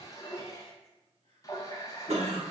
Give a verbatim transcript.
(no speech)